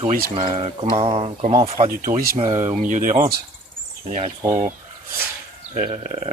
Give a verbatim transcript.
Tourisme, euh, comment comment on fera du tourisme euh, au milieu des ronces? Je veux dire, il faut euh,